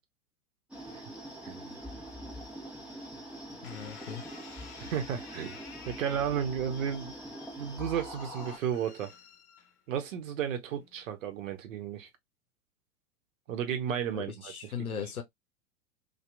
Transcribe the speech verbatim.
Ja, keine Ahnung. Also, du sagst, du bist ein Befürworter. Was sind so deine Totschlagargumente gegen mich? Oder gegen meine Meinung? Halt, Ich nicht gegen finde, es dich.